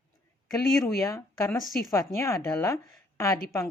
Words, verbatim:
Keliru ya, karena sifatnya adalah A dipanggil